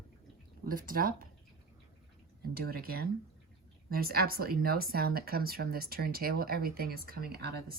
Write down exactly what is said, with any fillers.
lift it up and do it again. There's absolutely no sound that comes from this turntable. Everything is coming out of the